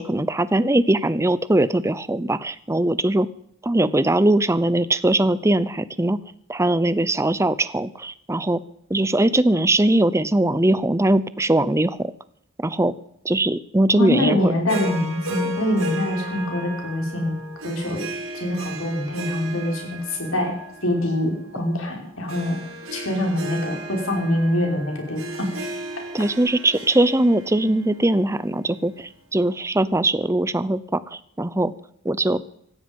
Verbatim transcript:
可能他在内地还没有特别特别红吧。然后我就是放学回家路上，在那个车上的电台听到他的那个小小虫，然后我就说，哎，这个人声音有点像王力宏，但又不是王力宏。然后就是因为这个原因，然后那个年代的明星，那个年代的唱歌的歌星歌手，真的好多我们听他们都是什么磁带、C D、光盘，然后车上的那个会放音乐的那个地方。对，就是车车上的就是那些电台嘛，就会就是上下学的路上会放，然后我就